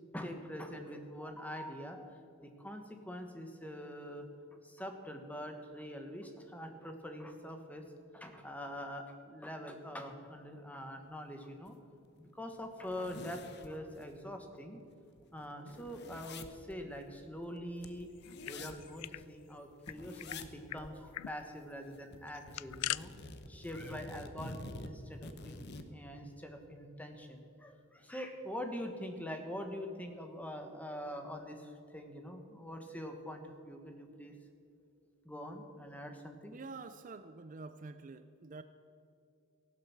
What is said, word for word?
stay present with one idea. The consequence is uh, subtle but real. We start preferring surface uh, level uh, under- uh, knowledge, you know, because of uh, depth feels exhausting. Uh, so I would say, like slowly, without noticing, our curiosity becomes passive rather than active. You know, shaped by algorithms instead of in, uh, instead of intention. So, what do you think? Like, what do you think of uh, uh, on this thing? You know, what's your point of view? Could you please go on and add something? Yeah, sir, definitely. That